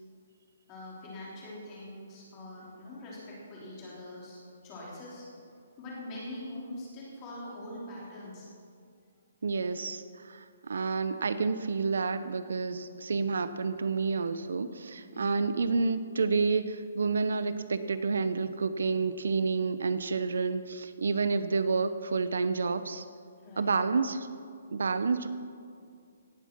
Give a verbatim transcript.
uh, financial things, or you know respect for each other's choices, but many homes still follow old patterns. Yes, and I can feel that because same happened to me also. And even today, women are expected to handle cooking, cleaning, and children, even if they work full-time jobs. A balanced, balanced